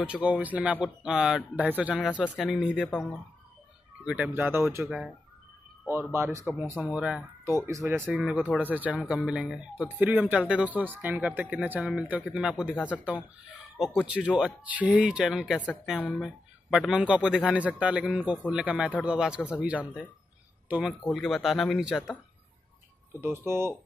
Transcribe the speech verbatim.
हो चुका हूँ, इसलिए मैं आपको ढाई सौ चैनल के आसपास स्कैनिंग नहीं दे पाऊँगा क्योंकि टाइम ज़्यादा हो चुका है और बारिश का मौसम हो रहा है, तो इस वजह से मेरे को थोड़ा सा चैनल कम मिलेंगे। तो फिर भी हम चलते दोस्तों, स्कैन करते कितने चैनल मिलते हैं, कितने मैं आपको दिखा सकता हूँ। और कुछ जो अच्छे ही चैनल कह सकते हैं उनमें, बट मैं उनको आपको दिखा नहीं सकता, लेकिन उनको खोलने का मेथड तो अब आजकल सभी जानते हैं, तो मैं खोल के बताना भी नहीं चाहता। तो दोस्तों